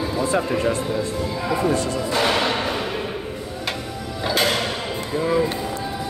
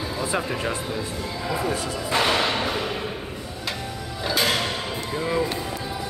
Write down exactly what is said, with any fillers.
I'll just have to adjust this. Hopefully this doesn't fall. There we go.